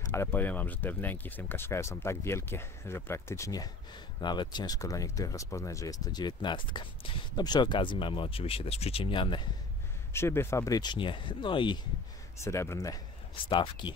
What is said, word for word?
ale powiem Wam, że te wnęki w tym Qashqaiu są tak wielkie, że praktycznie nawet ciężko dla niektórych rozpoznać, że jest to dziewiętnastka. No przy okazji mamy oczywiście też przyciemniane szyby fabrycznie, no i srebrne wstawki